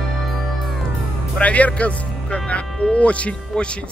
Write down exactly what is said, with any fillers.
Проверка звука на очень-очень